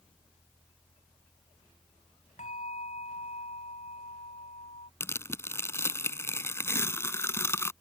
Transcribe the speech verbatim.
(no speech)